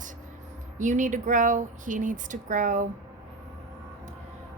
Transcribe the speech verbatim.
You need to grow. He needs to grow.